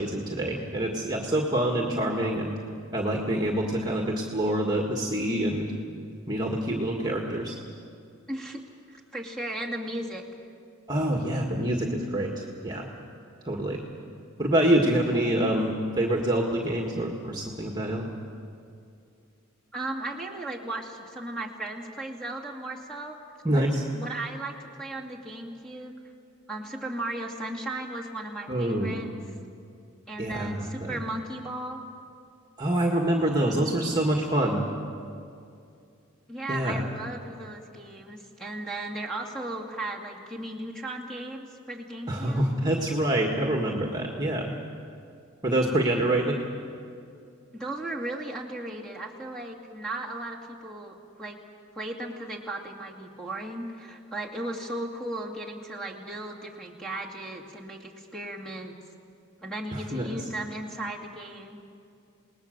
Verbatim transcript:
today, and it's yeah, it's so fun and charming, and I like being able to kind of explore the the sea and meet all the cute little characters. For sure, and the music. Oh, yeah, the music is great. Yeah, totally. What about you? Do you have any, um, favorite Zelda games or or something of that ilk? Um, I mainly like watch some of my friends play Zelda more so. Like Nice. what I like to play on the GameCube, um, Super Mario Sunshine was one of my Oh, favorites, and yeah, I then love Super that. Monkey Ball. Oh, I remember those. Those were so much fun. Yeah, I Yeah. love those games. And then they also had like Jimmy Neutron games for the GameCube. Oh, that's right. I remember that. Yeah. Were those pretty underrated? Those were really underrated. I feel like not a lot of people like played them because they thought they might be boring, but it was so cool getting to like build different gadgets and make experiments, and then you get to use Nice. them inside the game.